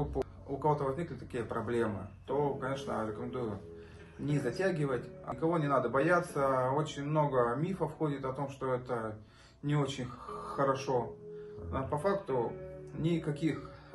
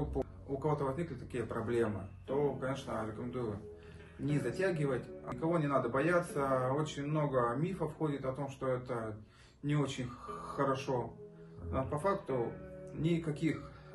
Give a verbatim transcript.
У кого-то возникли такие проблемы, то, конечно, рекомендую не затягивать. Никого не надо бояться. Очень много мифов ходит о том, что это не очень хорошо. По факту никаких